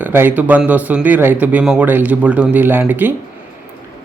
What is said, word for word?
రైతు బంధు వస్తుంది, రైతు బీమా కూడా ఎలిజిబిలిటీ ఉంది ఈ ల్యాండ్కి.